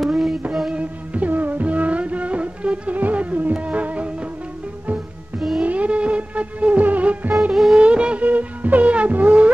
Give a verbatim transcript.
भूल गए जो रो रो तुझे बुलाए। तेरे पथ में खड़ी रही पिया।